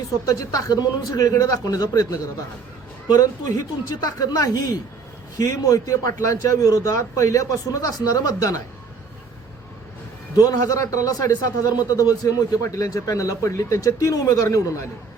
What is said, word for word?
स्वतःची ताकद म्हणून सगळीकडे दाखवण्याचा प्रयत्न करत आहात, परंतु ही तुमची ताकद नाही. ही मोहिते पाटलांच्या विरोधात पहिल्यापासूनच असणारं मतदान आहे. दोन हजार अठराला साडेसात हजार मतं धवलसिंह मोहिते पाटील यांच्या पॅनलला पडली, त्यांच्या तीन उमेदवार निवडून आले.